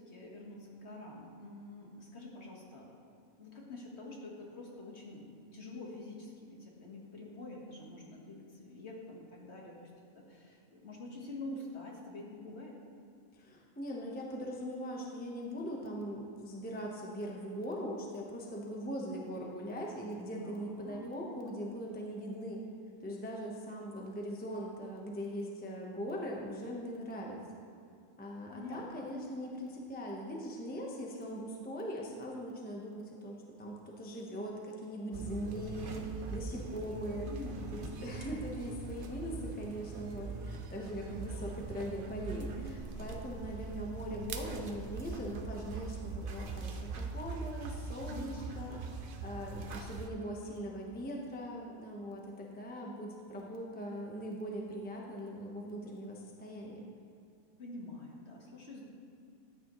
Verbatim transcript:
Вернуться к горам. Скажи, пожалуйста, вот как насчет того, что это просто очень тяжело физически, ведь это не прямое, это же можно двигаться вверх там, и так далее, то есть это можно очень сильно устать, тебе это не пугает? Не, ну я подразумеваю, что я не буду там взбираться вверх в гору, что я просто буду возле горы гулять или где-то неподалеку, где будут они видны. То есть даже сам вот горизонт, где есть горы, уже мне нравится. А, а так, конечно, не принципиально. Видишь, лес, если он густой, я сразу начинаю думать о том, что там кто-то живет, какие-нибудь змеи, насекомые. Это есть свои минусы, конечно, вот, даже как в высокой траве полей. Поэтому, наверное, море, горы не ближе, но, конечно, вот такое солнышко, чтобы не было сильного ветра, вот, и тогда будет прогулка наиболее приятна для моего внутреннего состояния. Понимаю, да, слушай,